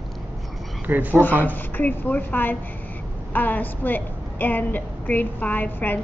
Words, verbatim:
Grade four, five. Grade four, five, uh, split, and grade five French.